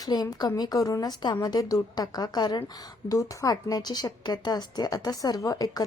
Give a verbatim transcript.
Flame कमी करूनच त्यामध्ये दूध टाका, कारण दूध फाटण्याची शक्यता असते. आता सर्व एकत्र